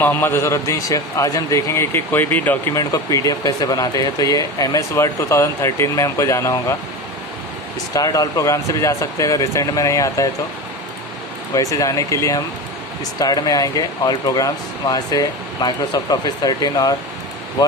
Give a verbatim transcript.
मोहम्मद अजहरुद्दीन शेख। आज हम देखेंगे कि कोई भी डॉक्यूमेंट को पीडीएफ कैसे बनाते हैं। तो ये M S word two thousand thirteen में हमको जाना होगा। स्टार्ट ऑल प्रोग्राम से भी जा सकते हैं अगर रिसेंट में नहीं आता है तो। वैसे जाने के लिए हम स्टार्ट में आएंगे, ऑल प्रोग्राम्स, वहाँ से माइक्रोसॉफ्ट ऑफिस थर्टीन और